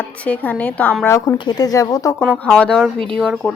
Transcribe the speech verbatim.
আছে এখানে। তো আমরা এখন খেতে যাব, তো কোনো খাওয়া দাওয়ার ভিডিও আর